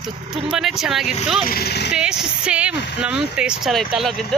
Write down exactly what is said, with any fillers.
ತುಂಬಾ ಚೆನ್ನಾಗಿತ್ತು. Taste same ನಮ್ಮ ಟೇಸ್ಟ್ ಐತಲ್ಲ ಬಿದ್ದು